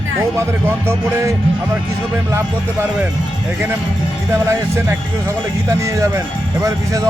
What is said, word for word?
বহুপাদের গ্রন্থ পড়ে আপনারা কৃষ্ণপ্রেম লাভ করতে পারবেন। এখানে গীতামেলায় এসছেন, একটি করে সকলে গীতা নিয়ে যাবেন। এবারে বিশেষ